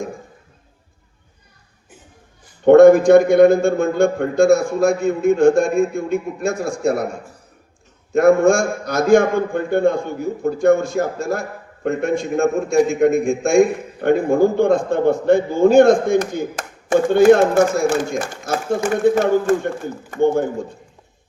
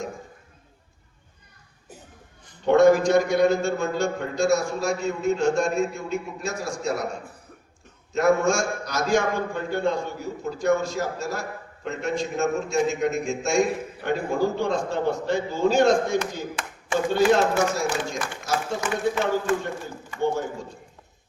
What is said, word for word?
थोडा विचार केल्यानंतर म्हटलं फलटण आसुलाची एवढी रहदारी तेवढी कुठल्याच रस्त्याला नाही, त्यामुळं आधी आपण फलटण आसू घेऊ, पुढच्या वर्षी आपल्याला फलटण शिंगणापूर त्या ठिकाणी घेता येईल आणि म्हणून तो रस्ता बसलाय. दोन्ही रस्त्यांची पत्रही आमदार साहेबांची आहे, आता सुद्धा ते काढून देऊ शकतील मोबाईल मध्ये.